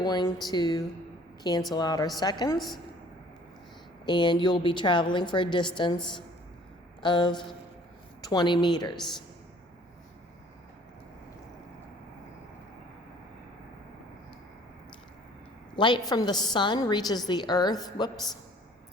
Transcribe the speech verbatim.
going to cancel out our seconds, and you'll be traveling for a distance of twenty meters. Light from the sun reaches the earth, whoops,